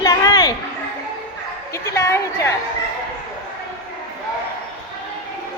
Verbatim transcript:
आहे कितीला आहे विचार